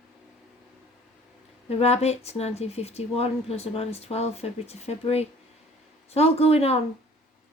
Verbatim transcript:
The Rabbit, nineteen fifty-one, plus or minus twelve, February to February. It's all going on.